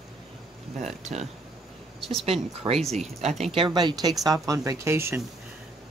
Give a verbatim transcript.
But uh, it's just been crazy. I think everybody takes off on vacation